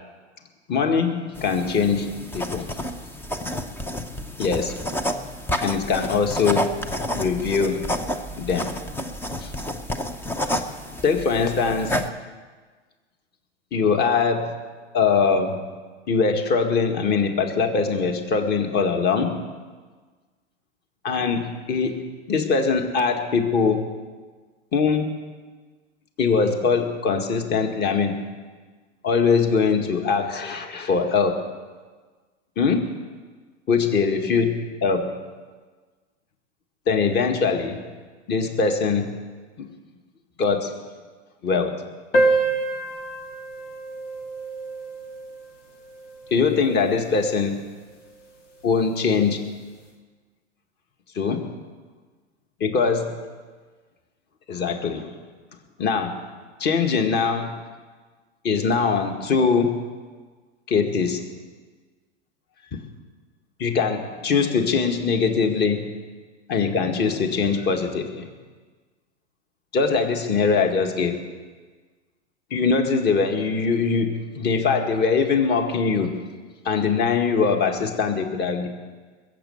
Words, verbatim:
Money can change people, yes, and it can also reveal them. Take for instance, you had uh, you were struggling. I mean, a particular person was struggling all along, and he, this person had people whom he was all consistently. I mean, always going to ask for help, hmm? which they refused help. Then eventually, this person got wealth. Do you think that this person won't change too? Because exactly. Now, changing now is now on two cases. You can choose to change negatively and you can choose to change positively. Just like this scenario I just gave, you notice they were you you, you they, in fact they were even mocking you and denying you of assistance they could have given.